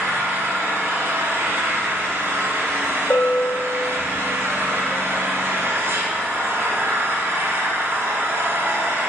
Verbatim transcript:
(no speech)